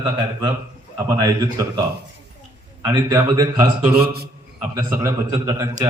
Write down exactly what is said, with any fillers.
कार्यक्रम आपण आयोजित करतो आणि त्यामध्ये खास करून आपल्या सगळ्या बचत गटांच्या